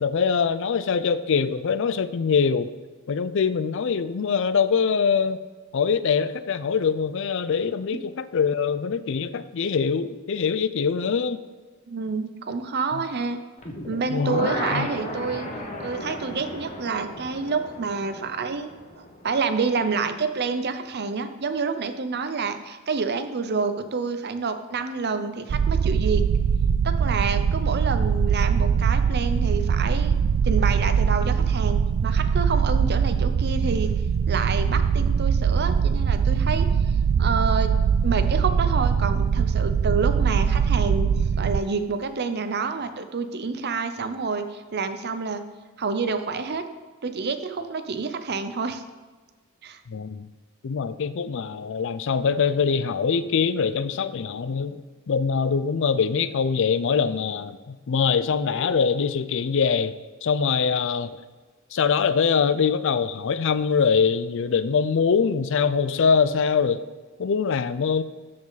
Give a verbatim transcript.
là phải uh, nói sao cho kịp, phải nói sao cho nhiều, mà trong khi mình nói cũng uh, đâu có hỏi đè khách ra hỏi được, mà phải uh, để ý tâm lý của khách, rồi uh, phải nói chuyện cho khách dễ hiểu, dễ hiểu dễ chịu nữa. Ừ, cũng khó quá ha. Bên tôi á Hải thì tôi tôi thấy tôi ghét nhất là cái lúc mà phải phải làm đi làm lại cái plan cho khách hàng á, giống như lúc nãy tôi nói là cái dự án vừa rồi của tôi phải nộp năm lần thì khách mới chịu duyệt, tức là cứ mỗi lần làm một cái plan thì phải trình bày lại từ đầu cho khách hàng, mà khách cứ không ưng chỗ này chỗ kia thì lại bắt team tôi sửa, cho nên là tôi thấy uh, mệt cái khúc đó thôi. Còn thật sự từ lúc mà khách hàng gọi là duyệt một cái plan nào đó mà tụi tôi triển khai xong rồi làm xong là hầu như đều khỏe hết. Tôi chỉ ghét cái khúc nói chuyện với khách hàng thôi. Ừ, đúng rồi, cái khúc mà làm xong phải phải, phải đi hỏi ý kiến rồi chăm sóc này nọ nữa. Bên uh, tôi cũng uh, bị mấy khâu vậy, mỗi lần uh, mời xong đã rồi đi sự kiện về xong rồi uh, sau đó là phải uh, đi bắt đầu hỏi thăm rồi dự định mong muốn sao, hồ sơ sao, rồi có muốn làm không,